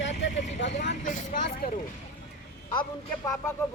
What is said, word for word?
कहते थे कि भगवान पे विश्वास करो। अब उनके पापा को